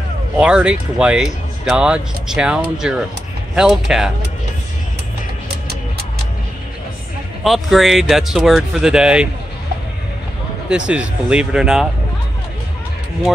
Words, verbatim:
Arctic White Dodge Challenger Hellcat. Upgrade, that's the word for the day. This is, believe it or not,